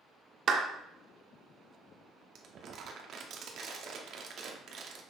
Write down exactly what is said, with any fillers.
(no speech)